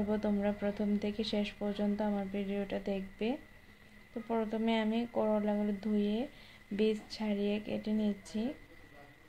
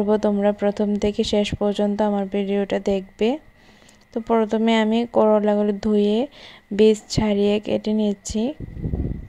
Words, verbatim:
তোমরা প্রথম থেকে শেষ পর্যন্ত আমার ভিডিওটা দেখবে। তো প্রথমে আমি করলাগুলো ধুয়ে বীজ ছাড়িয়ে কেটে নিয়েছি।